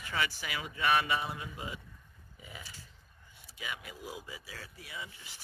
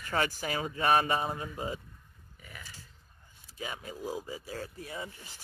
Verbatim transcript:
Tried staying with John Donovan, but yeah, got me a little bit there at the end. Just